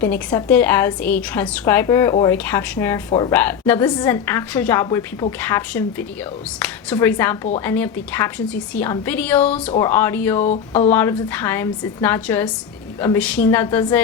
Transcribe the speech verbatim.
been accepted as a transcriber or a captioner for Rev. Now this is an actual job where people caption videos. So for example, any of the captions you see on videos or audio, a lot of the times it's not just a machine that does it.